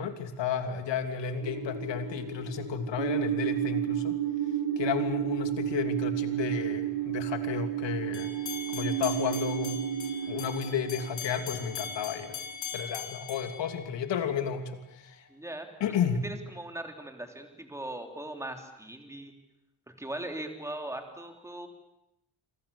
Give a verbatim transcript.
que estaba ya en el endgame prácticamente, y creo que se encontraba era en el D L C incluso, que era un, una especie de microchip de, de hackeo que, como yo estaba jugando una build de, de hackear, pues me encantaba. Y, pero ya, el juego de juegos increíble, yo te lo recomiendo mucho. Ya, ¿tienes como una recomendación tipo juego más indie? Porque igual he jugado harto juego